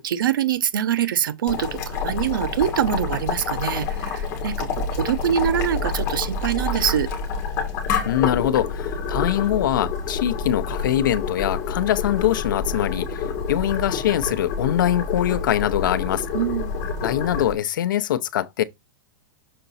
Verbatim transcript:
気軽につながれるサポートとか、ま、にはどういったものがありますかね？何かこう孤独にならないかちょっと心配なんです。うん、なるほど。退院後は地域のカフェイベントや患者さん同士の集まり、病院が支援するオンライン交流会などがあります。うん。ライン など エスエヌエス を使って